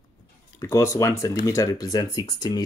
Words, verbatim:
because one centimeter represents sixty meters.